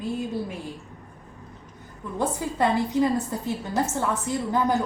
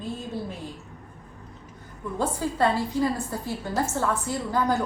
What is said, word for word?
مية بالمية. والوصفة الثانية فينا نستفيد من نفس العصير ونعمله